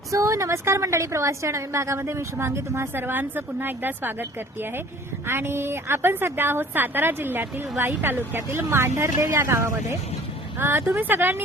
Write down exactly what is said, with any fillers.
So so, नमस्कार मंडळी, प्रवासच्या नवीन भागामध्ये मी शुभांगी तुम्हा सर्वांचं पुन्हा एकदा स्वागत करते आहे। आणि आपण सध्या आहोत सातारा जिल्ह्यातील वाई तालुक्यातील मांढरदेव या गावामध्ये। तुम्ही सगळ्यांनी